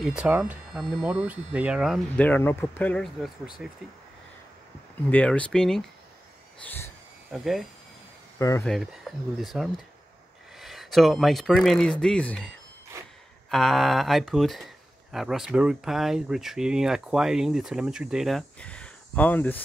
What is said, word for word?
It's armed, armed the motors, they are armed, there are no propellers, that's for safety. They are spinning. Okay, perfect. I will disarm it. So my experiment is this. Uh, I put a Raspberry Pi retrieving, acquiring the telemetry data on the